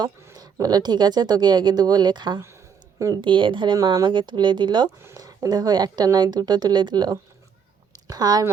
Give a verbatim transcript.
বললো ঠিক আছে তোকে আগে দেবো, লেখা দিয়ে ধারে মা আমাকে তুলে দিল, দেখো একটা নয় দুটো তুলে দিল। আর